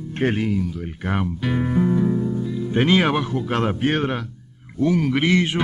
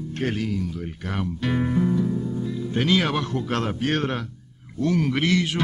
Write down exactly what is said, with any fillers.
Qué lindo el campo. Tenía bajo cada piedra un grillo